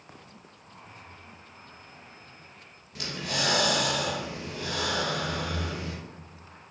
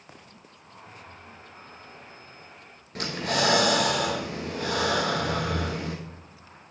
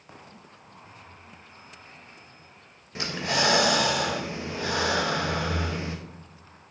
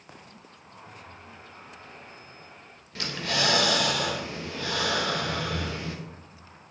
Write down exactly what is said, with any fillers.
(no speech)